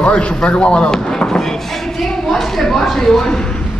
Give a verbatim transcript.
Vai, deixa eu pegar uma amarela. É que tem um monte de deboche aí hoje.